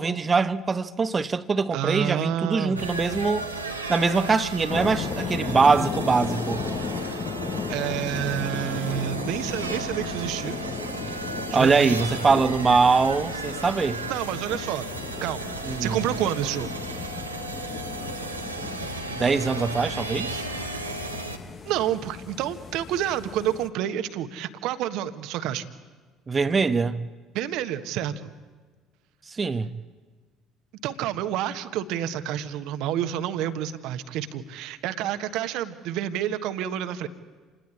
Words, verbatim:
vende já junto com as expansões. Tanto que quando eu comprei, ah. já vem tudo junto no mesmo, na mesma caixinha. Não é mais aquele básico, básico. É... Nem, nem sabia que isso existia. Olha aí, você falando mal sem saber. Não, mas olha só. Calma. Uhum. Você comprou quando esse jogo? dez anos atrás, talvez? Não, porque, então tem uma coisa errada. Quando eu comprei, é tipo... Qual é a cor da sua, da sua caixa? Vermelha. Vermelha, certo. Sim. Então, calma, eu acho que eu tenho essa caixa no jogo normal e eu só não lembro dessa parte. Porque, tipo, é a, a caixa vermelha com a mulher loira na frente.